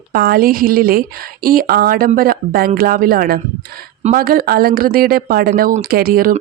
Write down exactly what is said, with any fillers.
പാലി ഹില്ലിലെ ഈ ആഡംബര ബംഗ്ലാവിലാണ് മകൾ അലങ്കൃതയുടെ പഠനവും കരിയറും